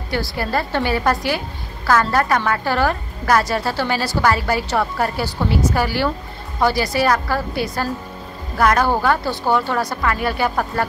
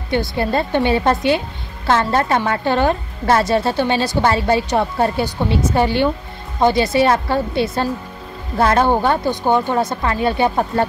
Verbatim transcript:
थे उसके अंदर। तो मेरे पास ये कांदा, टमाटर और गाजर था, तो मैंने इसको बारीक बारीक चॉप करके उसको मिक्स कर ली हूँ। और जैसे आपका बेसन गाढ़ा होगा तो उसको और थोड़ा सा पानी डाल के आप पतला